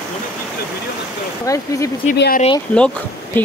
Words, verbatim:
Guys पीछे पीछे भी आ रहे हैं लोग, ठीक।